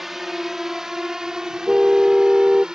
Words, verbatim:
(no speech)